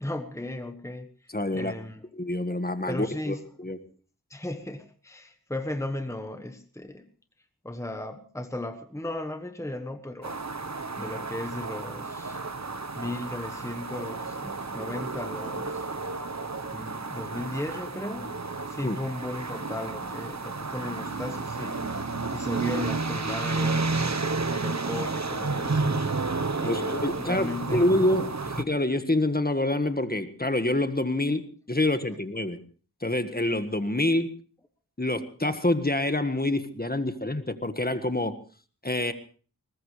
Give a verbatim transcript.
Ok, ok. ¿Sabes? De verdad, Em, yo, pero me, me pero acuerdo. sí, Yo, fue fenómeno, este, o sea, hasta la, fe- no, a la fecha ya no, pero de lo que es de los mil novecientos noventa a los mm, dos mil diez, yo creo. Sí, fue un boom total lo que, lo que fue el Anastasis y, y se vieron las temporadas en el cómic, en la película, pues, claro, totalmente. luego, es que claro, yo estoy intentando acordarme porque, claro, yo en los dos mil, yo soy del ochenta y nueve, entonces en los dos mil los tazos ya eran muy, dif- ya eran diferentes, porque eran como, eh,